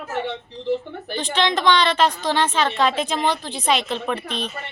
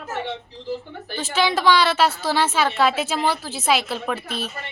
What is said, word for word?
तू stunt मारत असतो ना सारखा, त्याच्यामुळे तुझी सायकल पडती.